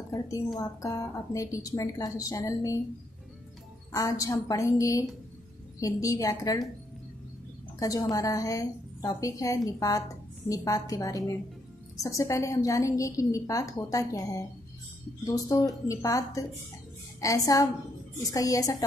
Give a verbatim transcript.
करती हूँ आपका अपने टीचमेंट क्लासेस चैनल में। आज हम पढ़ेंगे हिंदी व्याकरण का जो हमारा है टॉपिक है निपात निपात के बारे में। सबसे पहले हम जानेंगे कि निपात होता क्या है। दोस्तों, निपात ऐसा इसका ये ऐसा